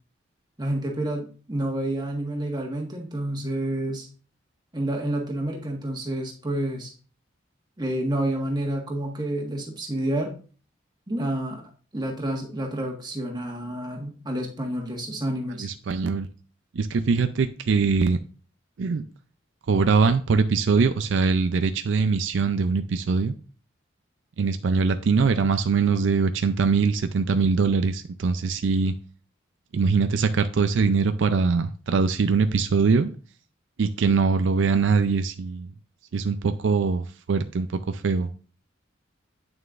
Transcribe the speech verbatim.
La gente pero no veía anime legalmente, entonces, en la, en Latinoamérica, entonces, pues, eh, no había manera como que de subsidiar la, la, tras- la traducción a- al español de esos al animes. español. Y es que fíjate que cobraban por episodio, o sea, el derecho de emisión de un episodio en español latino era más o menos de ochenta mil, setenta mil dólares. Entonces sí, imagínate sacar todo ese dinero para traducir un episodio y que no lo vea nadie, si, si es un poco fuerte, un poco feo.